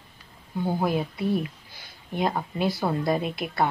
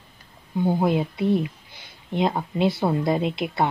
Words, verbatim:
मोहयती। यह अपने सौंदर्य के कारण